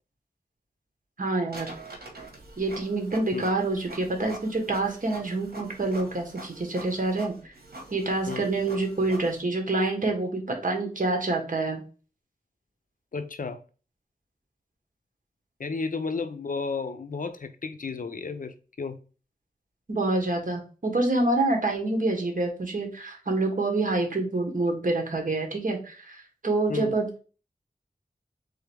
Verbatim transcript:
हाँ यार, ये टीम एकदम बेकार हो चुकी है। पता है इसमें जो टास्क है ना, झूठ मूठ कर लोग कैसे खींचे चले जा रहे हैं। ये टास्क करने में मुझे कोई इंटरेस्ट नहीं। जो क्लाइंट है वो भी पता नहीं क्या चाहता है। अच्छा। यार ये तो मतलब अ, बहुत हेक्टिक चीज हो गई है फिर, क्यों? बहुत ज्यादा। ऊपर से हमारा ना टाइमिंग भी अजीब है मुझे। हम लोग को अभी हाइब्रिड मोड पे रखा गया है, ठीक है। तो जब हम्म। अब